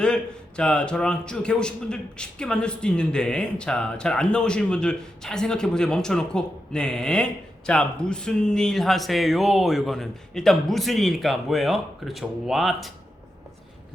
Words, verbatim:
자, 저랑 쭉 해오신 분들 쉽게 만들 수도 있는데, 자, 잘 안 나오시는 분들 잘 생각해 보세요. 멈춰놓고. 네. 자, 무슨 일 하세요? 이거는 일단 무슨 일이니까 뭐예요? 그렇죠. What?